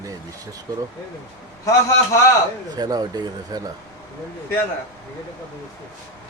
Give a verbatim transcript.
বিশ্বাস করো হ্যাঁ হ্যাঁ হ্যাঁ ফেনা উঠে গেছে ফেনা ফেনা